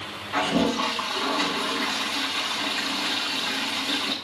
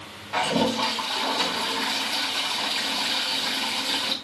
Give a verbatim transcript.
(no speech)